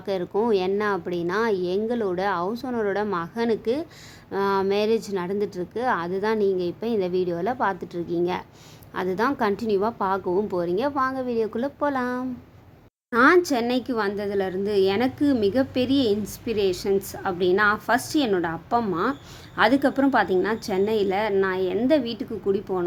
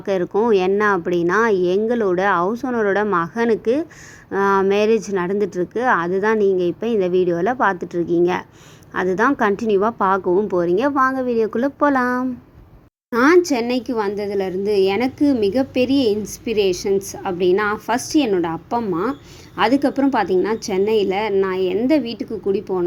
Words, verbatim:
இருக்கும். என்ன அப்படின்னா, எங்களோட ஹவுஸ் ஓனரோட மகனுக்கு மேரேஜ் நடந்துகிட்ருக்கு. அதுதான் நீங்கள் இப்போ இந்த வீடியோவில் பார்த்துட்ருக்கீங்க. அதுதான் கண்டினியூவாக பார்க்கவும் போகிறீங்க. வாங்க வீடியோக்குள்ளே போகலாம். நான் சென்னைக்கு வந்ததுலேருந்து எனக்கு மிகப்பெரிய இன்ஸ்பிரேஷன்ஸ் அப்படின்னா ஃபஸ்ட்டு என்னோடய அப்பா அம்மா. அதுக்கப்புறம் பார்த்திங்கன்னா சென்னையில் நான் எந்த வீட்டுக்கு குடி போனால்